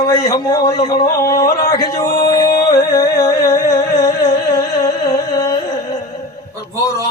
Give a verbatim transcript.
ભાઈ હમો લમણો રાખજો